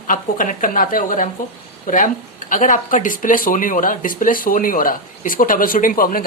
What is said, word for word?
आपको कनेक्ट करना आता है होगा रैम को। रैम अगर आपका डिस्प्ले शो नहीं हो रहा डिस्प्ले शो नहीं हो रहा इसको ट्रबल शूटिंग प्रॉब्लम